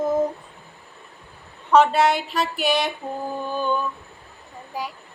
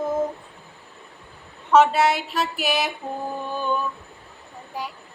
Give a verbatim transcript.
সদায় থাকে সুখ